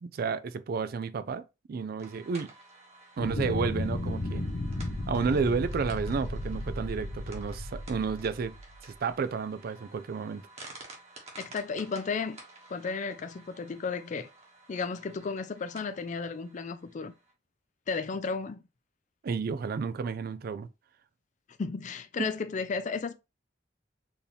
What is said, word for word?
O sea, ese pudo haber sido mi papá y uno dice, uy, uno se devuelve, ¿no? Como que a uno le duele, pero a la vez no, porque no fue tan directo, pero uno, uno ya se, se está preparando para eso en cualquier momento. Exacto, y ponte, ponte en el caso hipotético de que, digamos que tú con esa persona tenías algún plan a futuro. Te deja un trauma. Y ojalá nunca me dejen un trauma. Pero es que te deja esa, esas